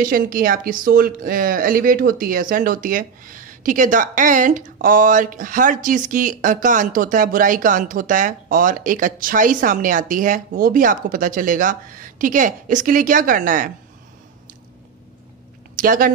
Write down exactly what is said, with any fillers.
की है, आपकी सोल एलिवेट होती है, असेंड होती है, ठीक है। द एंड, और हर चीज़ की का अंत होता है, बुराई का अंत होता है और एक अच्छाई सामने आती है, वो भी आपको पता चलेगा, ठीक है। इसके लिए क्या करना है, क्या करना